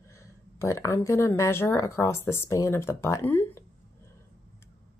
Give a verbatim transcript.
but I'm gonna measure across the span of the button